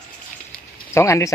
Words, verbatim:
สองอันที่